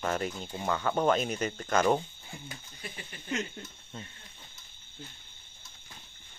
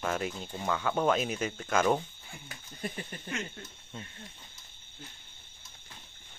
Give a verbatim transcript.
Paring kumaha bawa ini teh karung. Hmm.